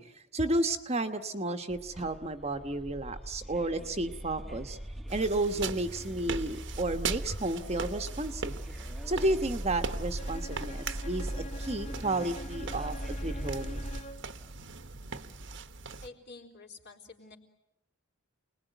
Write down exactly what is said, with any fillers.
So those kind of small shifts help my body relax or let's say focus. And it also makes me or makes home feel responsive. So do you think that responsiveness is a key quality of a good home? I think responsiveness